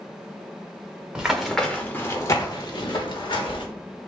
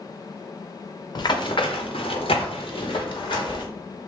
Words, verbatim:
(no speech)